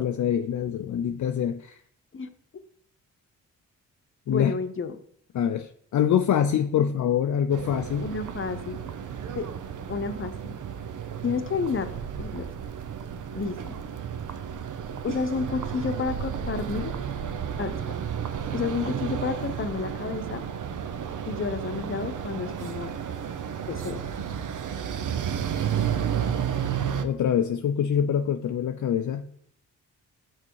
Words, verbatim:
las adivinanzas, maldita sea. Bueno, Nah, y yo, a ver, algo fácil, por favor, algo fácil. una fácil. Sí, una fácil. Tienes que adivinar. Listo. Usas un cuchillo para cortarme. Ah, sí. Usas un cuchillo para cortarme la cabeza y lloras demasiado cuando estoy muerto. ¿Qué soy? Otra vez, es un cuchillo para cortarme la cabeza.